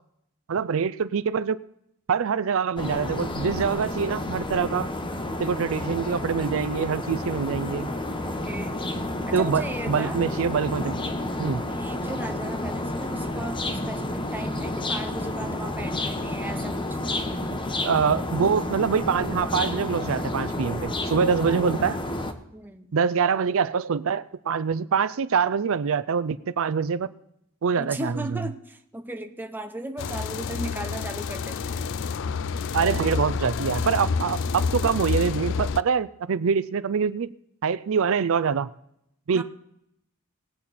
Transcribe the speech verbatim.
मतलब रेट तो ठीक है पर जो हर हर जगह का मिल जाएगा देखो, जिस जगह का चाहिए ना हर तरह का। देखो ट्रेडिशनल के कपड़े मिल जाएंगे, हर चीज़ के मिल जाएंगे। ओके देखो अच्छा चाहिए था बल्क में चाहिए, बल्क में चाहिए। हम्म, कि जो राजा पैलेस है उसका स्पेसिफिक टाइम है कि पाँच बजे बाद वहाँ पे एंटर नहीं है ऐसा कुछ। अ, वो मतलब वही पाँच, हाँ पाँच बजे क्लोज हो जाते हैं, पाँच पी एम पे। सुबह दस बजे खुलता है, हम्म दस ग्यारह बजे के आसपास खुलता है, तो पाँच बजे, पाँच नहीं चार बजे ही बंद हो जाता है। वो दिखते पाँच बजे पर हो जाता है अच्छा चार बजे में। ओके लिखते हैं पाँच बजे पर चार बजे तक निकालना चालू कर देते हैं। अरे भीड़ बहुत हो जाती है यार, पर अब अब अब तो कम हुई है अभी भीड़। पर पता है अभी भीड़ इसलिए कम है क्योंकि हाइप नहीं हुआ ना इंदौर ज्यादा भी। हाँ